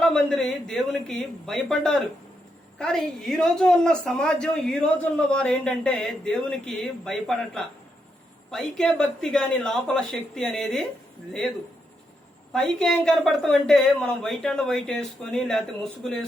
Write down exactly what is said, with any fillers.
చాలా మంది దేవునికి భయపడ్డారు. కానీ ఈ రోజు ఉన్న సమాజం, ఈ రోజు ఉన్న వారు ఏంటంటే దేవునికి భయపడట్లా. పైకే భక్తి కానీ లోపల శక్తి అనేది లేదు. పైకి ఏం కనపడతామంటే మనం వైట్ అండ్ వైట్ వేసుకొని లేకపోతే ముసుగులు